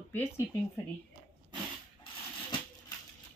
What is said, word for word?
पे shipping free.